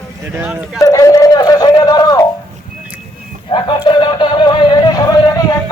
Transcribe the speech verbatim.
এটা